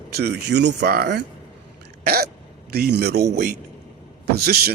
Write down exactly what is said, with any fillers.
to unify at the middleweight position.